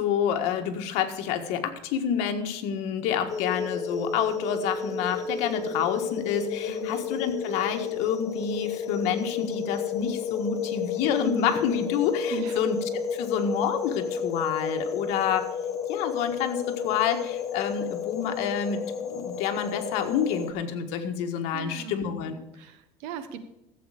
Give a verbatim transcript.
so, äh, du beschreibst dich als sehr aktiven Menschen, der auch gerne so Outdoor-Sachen macht, der gerne draußen ist. Hast du denn vielleicht irgendwie für Menschen, die das nicht so motivierend machen wie du, so Ja. 'n Tipp für so 'n Morgenritual oder ja, so ein kleines Ritual, ähm, wo ma äh, mit der man besser umgehen könnte mit solchen saisonalen Mhm. Stimmungen? Ja, es gibt